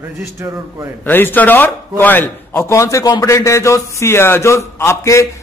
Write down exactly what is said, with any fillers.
Register और coil, register और coil. और कौन से कंपोनेंट है जो जो आपके